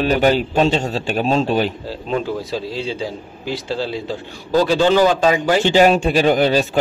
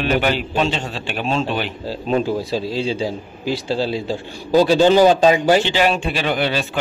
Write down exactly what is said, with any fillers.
ভাই পঞ্চাশ হাজার টাকা মন্টু ভাই মন্টু ভাই সরি এই যে দেন বিশ তেতাল্লিশ দশ। ওকে ধন্যবাদ তারেক ভাই, চিটাগাং থেকে